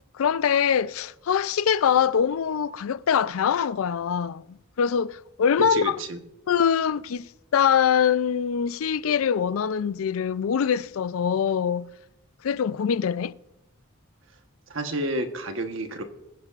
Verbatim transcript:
그런데 아 시계가 너무 가격대가 다양한 거야. 그래서 그치, 그치. 얼마만큼 비싼 시계를 원하는지를 모르겠어서 그게 좀 고민되네. 사실 가격이 그렇게